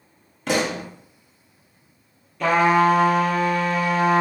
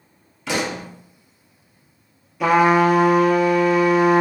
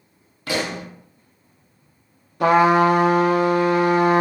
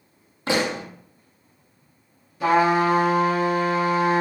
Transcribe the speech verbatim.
(no speech)